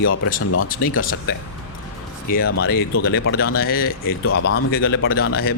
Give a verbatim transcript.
ये operation launch नहीं कर सकते। ये हमारे एक तो गले पड़ जाना है, एक तो आवाम के गले पड़ जाना है।